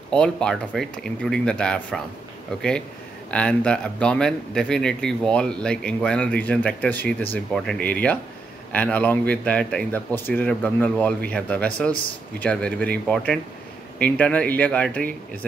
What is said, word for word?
all part of it, including the diaphragm. Okay, and the abdomen, definitely wall like inguinal region, rectus sheath is important area, and along with that in the posterior abdominal wall we have the vessels, which are very very important. Internal iliac artery is